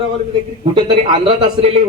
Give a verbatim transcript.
कुठेतरी आंध्रात असलेले